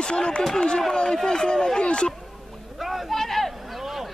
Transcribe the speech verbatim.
Solo conclusion pour la défense et la